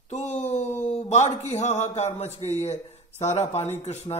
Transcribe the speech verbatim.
तो बाढ़ की हाहाकार मच गई है, सारा पानी कृष्णा